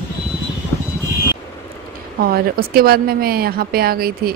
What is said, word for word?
और उसके बाद में मैं यहाँ पे आ गई थी